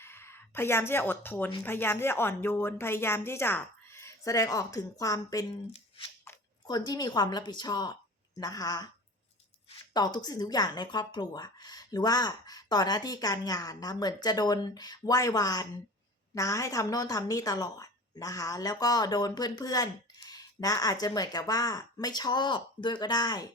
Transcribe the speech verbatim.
พยายามที่จะอดทนพยายามที่จะอ่อนโยนพยายามที่จะแสดงออกถึงความเป็นคนที่มีความรับผิดชอบนะคะต่อทุกสิ่งทุกอย่างในครอบครัวหรือว่าต่อหน้าที่การงานนะเหมือนจะโดนไหว้วานนะให้ทำโน่นทำนี่ตลอดนะคะแล้วก็โดนเพื่อนๆนะอาจจะเหมือนกับว่าไม่ชอบด้วยก็ได้